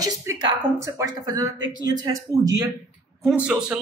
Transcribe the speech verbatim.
te explicar como você pode estar fazendo até quinhentos reais por dia com o seu celular.